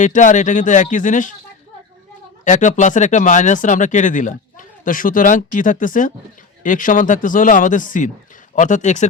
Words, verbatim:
এটা আর এটা কিন্তু একই জিনিস, একটা প্লাসের একটা মাইনাসের আমরা কেটে দিলাম। তো সুতরাং কি থাকতেছে, এক্স সমান থাকতেছে হলো আমাদের সি, অর্থাৎ এক্স এর